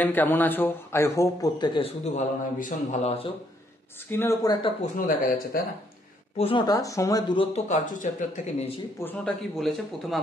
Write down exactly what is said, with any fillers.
কেমন আছো? I hope প্রত্যেকে শুধু ভালো নয় ভীষণ ভালো আছো। স্ক্রিনের উপর একটা প্রশ্ন দেখা যাচ্ছে, তাই না? প্রশ্নটা সময় দূরত্ব কার্য চ্যাপ্টার থেকে নিয়েছি। প্রশ্নটা কি বলেছে প্রথমে